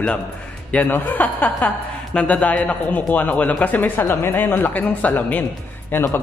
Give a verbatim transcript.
ulam. Yan, no? Nandadayan ako kumukuha ng ulam kasi may salamin. Ayun, ang laki ng salamin. Yan, no? Pag